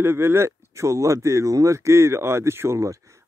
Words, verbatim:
Belə belə kollar deyil, onlar qeyri-adi kollar.